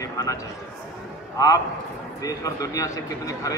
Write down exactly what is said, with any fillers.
आना चाहिए। आप देश और दुनिया से कितने खरे